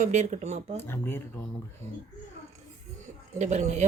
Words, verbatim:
அப்படியே இருக்கட்டுமாப்பா? அப்படியே இருக்கட்டும். இந்த பாருங்க